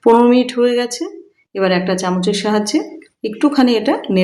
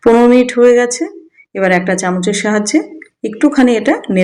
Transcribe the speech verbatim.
পনেরো মিনিট হয়ে গেছে। এবার একটা চামচের সাহায্যে একটুখানি এটা